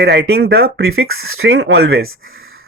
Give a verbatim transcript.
writing the prefix string always.